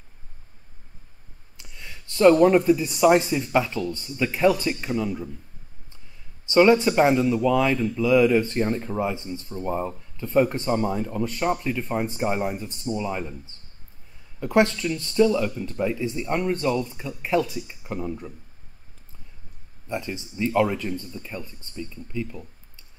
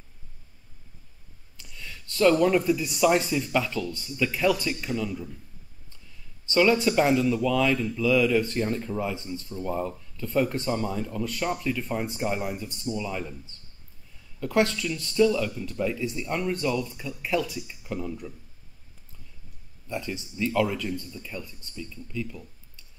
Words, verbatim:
So, one of the decisive battles, the Celtic conundrum. So let's abandon the wide and blurred oceanic horizons for a while to focus our mind on the sharply defined skylines of small islands. A question still open to debate is the unresolved Celtic conundrum. That is, the origins of the Celtic-speaking people.